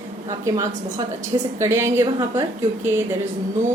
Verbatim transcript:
आपके मार्क्स बहुत अच्छे से कड़े आएंगे वहां पर, क्योंकि देयर इज नो